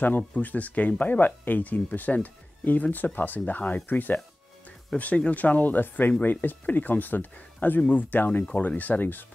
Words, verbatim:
channel boost this gain by about eighteen percent, even surpassing the high preset. With single channel, the frame rate is pretty constant as we move down in quality settings.